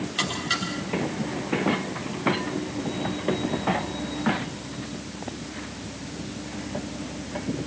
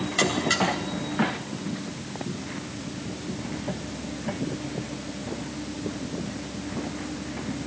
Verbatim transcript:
(no speech)